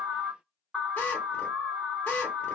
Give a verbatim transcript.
(no speech)